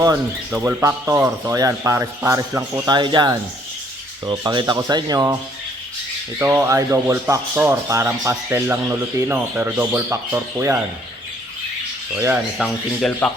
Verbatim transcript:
Double factor. So ayan, pares-pares lang po tayo dyan. So pakita ko sa inyo. Ito ay double factor. Parang pastel lang no Lutino, pero double factor po yan. So ayan, isang single factor.